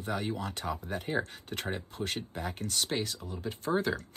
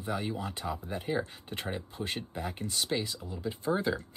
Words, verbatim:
value on top of that hair to try to push it back in space a little bit further.